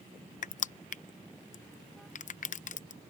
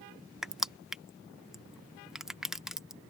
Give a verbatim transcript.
(no speech)